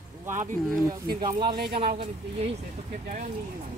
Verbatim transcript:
वहाँ भी फिर गमला ले जाना होगा यहीं से, तो फिर जाएगा नहीं।